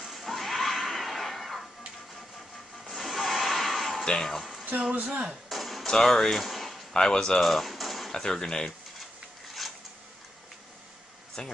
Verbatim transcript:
Damn. What the hell was that? Sorry. I was, uh, I threw a grenade.